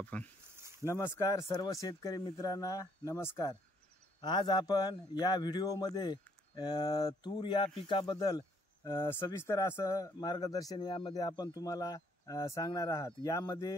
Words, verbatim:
आपण नमस्कार सर्व शेतकरी मित्रांना नमस्कार। आज आपण या व्हिडिओमध्ये तूर या पिकाबद्दल सविस्तर असं मार्गदर्शन यामध्ये आपण तुम्हाला सांगणार आहात। यामध्ये